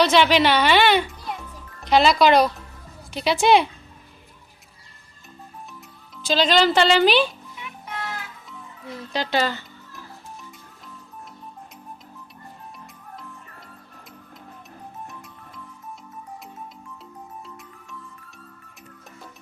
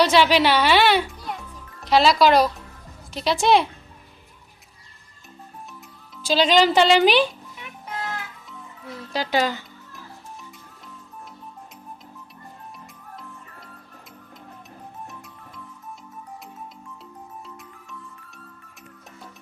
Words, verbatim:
যাবে না, হ্যাঁ খেলা করো, ঠিক আছে? চলে গেলাম তাহলে আমি, টাটা।